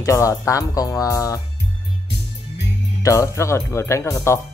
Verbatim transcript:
cho là tám con uh, trở rất là trắng rất là to.